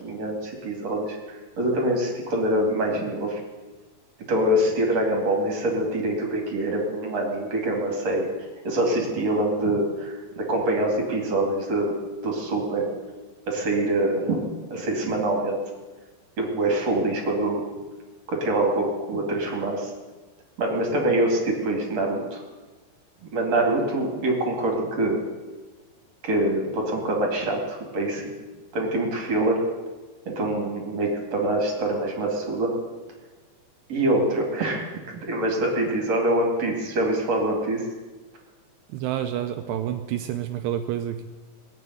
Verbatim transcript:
milhões de episódios, mas eu também assisti quando era mais novo. Então eu assistia Dragon Ball, nem sabia direito o que é que era, um anime, o que é que era uma série. Eu só assistia, eu lembro de, de acompanhar os episódios do, do Super a sair, a, a sair semanalmente. Eu fui feliz quando, quando tinha lá o, o transformar-se. Mas, mas também eu assisti depois Naruto. Mas Naruto eu concordo que, que pode ser um bocado mais chato, o pacing. Também tem muito filler, então meio que torna a história mais maçuda. E outro que tem bastante episódio é One Piece. Já ouviste falar de One Piece? Já, já, já. Pá, One Piece é mesmo aquela coisa que